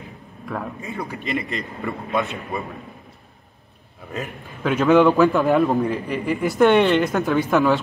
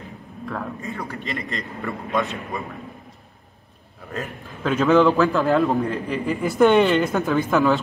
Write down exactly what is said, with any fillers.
Claro. Es lo que tiene que preocuparse el pueblo. A ver. Pero yo me he dado cuenta de algo, mire, este, esta entrevista no es